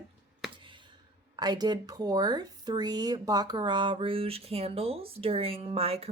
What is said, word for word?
I did pour three Baccarat Rouge candles during my